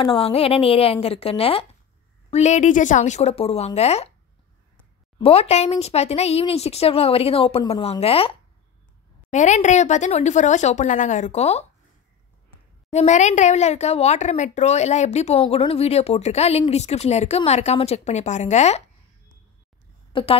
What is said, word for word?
பண்ணுவாங்க என்னென்ன ஏரியா எங்கே இருக்குன்னு. உள்ளே டிஜே சாங்ஸ் கூட போடுவாங்க. போட் டைமிங்ஸ் பார்த்தீங்கன்னா ஈவினிங் சிக்ஸ் ஓ கிளாக் வரைக்கும் தான் ஓப்பன் பண்ணுவாங்க. மெரைன் டிரைவ் பார்த்தீங்கன்னா டுவெண்ட்டி ஃபோர் ஹவர்ஸ் ஓப்பனில் தாங்க இருக்கும். இந்த மெரைன் டிரைவில் இருக்க வாட்டர் மெட்ரோ எல்லாம் எப்படி போகணும்னு வீடியோ போட்டிருக்கேன். லிங்க் டிஸ்கிரிப்ஷனில் இருக்குது, மறக்காமல் செக் பண்ணி பாருங்கள். இப்போ